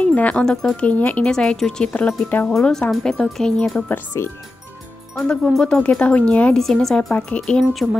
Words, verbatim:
Nah, untuk togenya ini saya cuci terlebih dahulu sampai togenya itu bersih. Untuk bumbu toge tahunya di sini saya pakein cuma